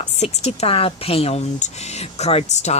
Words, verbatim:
sixty-five pound cardstock